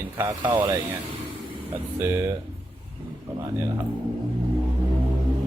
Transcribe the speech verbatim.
สินค้าเข้าอะไรอย่างเงี้ยก็ซื้อประมาณนี้นะครับ